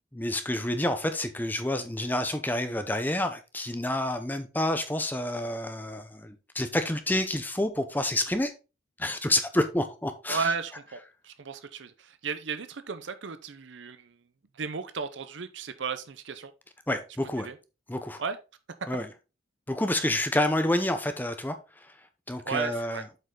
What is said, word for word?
Mais ce que je voulais dire, en fait, c'est que je vois une génération qui arrive, heu, derrière, qui n'a même pas, je pense, heu, les facultés qu'il faut pour pouvoir s'exprimer, tout simplement. Ouais, je comprends. Je comprends ce que tu veux dire. Il y a il y a des trucs comme ça que tu des mots que tu as entendus et que tu sais pas la signification? Ouais, Tu peux beaucoup, ouais, m'aider? beaucoup. Ouais? Ouais, ouais. Beaucoup parce que je suis carrément éloigné, en fait, heu, tu vois? Donc, Ouais, c'est heu, vrai.